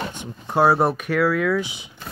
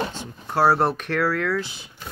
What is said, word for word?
Some cargo carriers.